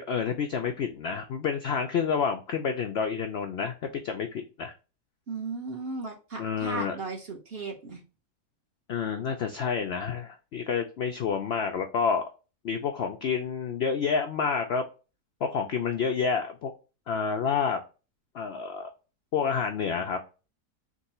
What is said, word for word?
เออ ถ้าพี่จำไม่ผิดนะ มันเป็นทางขึ้นระหว่างขึ้นไปถึงดอยอินทนนท์นะ ถ้าพี่จำไม่ผิดนะ อืม วัดพรเะธาตุดออ อยสุเทพไหม? เออ น่าจะใช่นะ พี่ก็ไม่ชัวร์มาก แล้วก็มีพวกของกินเยอะแยะมากครับ เพราะของกินมันเยอะแยะ พวก อ่า ลาบ เอ่อ พวกอาหารเหนือครับ